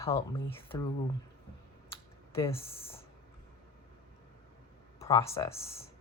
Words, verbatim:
help me through this process.